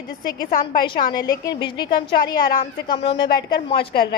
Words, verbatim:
जिससे किसान परेशान है, लेकिन बिजली कर्मचारी आराम से कमरों में बैठकर मौज कर रहे हैं।